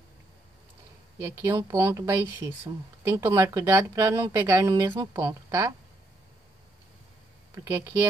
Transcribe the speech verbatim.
E aqui um ponto baixíssimo. Tem que tomar cuidado para não pegar no mesmo ponto, tá? Porque aqui é